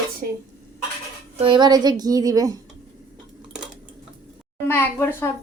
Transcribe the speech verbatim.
দিচ্ছে। তো এবার এই যে ঘি দিবে মা একবারে সব